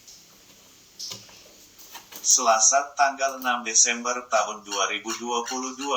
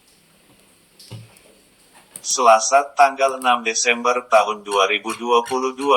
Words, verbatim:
Selasa tanggal enam Desember tahun dua ribu dua puluh dua.